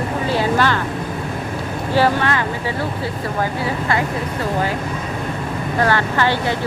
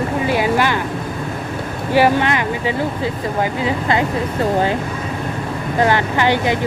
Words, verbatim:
ทุเรียนมากเยอะมากมีแต่ลูกสวยๆมีแต่ไซส์สวยๆตลาดไทยจะ